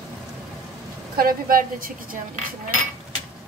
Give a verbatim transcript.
Karabiber de çekeceğim içine.